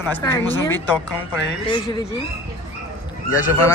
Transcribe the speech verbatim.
Nós pedimos um bitocão pra eles. Eles dividir? E a Giovana